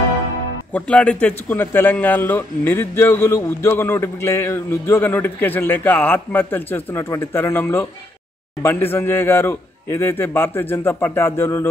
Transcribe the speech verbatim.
కొట్లాడి తెచ్చుకున్న తెలంగాణలో నిరుద్యోగులు ఉద్యోగ నోటిఫికే ఉద్యోగ నోటిఫికేషన్ లేక ఆత్మహత్యలు చేస్తున్నటువంటి తరుణంలో బండి సంజయ్ గారు ఏదైతే భారతీయ జనతా పార్టీ ఆధ్వర్యంలో